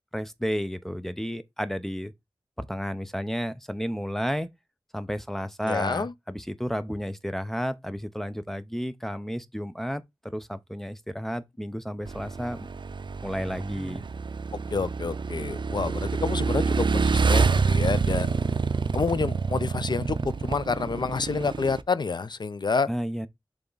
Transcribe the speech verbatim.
rest day gitu. Jadi ada di pertengahan, misalnya Senin mulai sampai Selasa, Ya, habis itu Rabunya istirahat, habis itu lanjut lagi Kamis, Jumat, terus Sabtunya istirahat, Minggu sampai Selasa mulai lagi. oke oke oke. Wah, berarti kamu sebenarnya cukup konsisten gitu ya dan kamu punya motivasi yang cukup, cuman karena memang hasilnya nggak kelihatan ya, sehingga Nah iya,